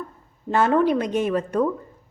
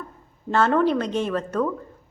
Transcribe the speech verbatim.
ನಾನು ನಿಮಗೆ ಇವತ್ತು